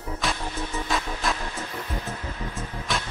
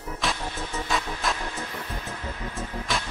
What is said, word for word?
(no speech)